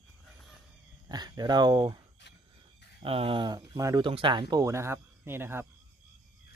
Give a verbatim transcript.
อ่ะเดี๋ยวเราเอ่อมาดูตรงศาลปู่นะครับนี่นะครับ